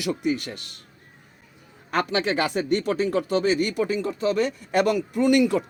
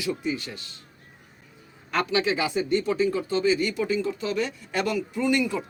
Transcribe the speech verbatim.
শক্তি শেষ। আপনাকে গাছের ডিপটিং করতে হবে, রিপোর্টিং করতে হবে এবং প্রুনিং করতে হবে।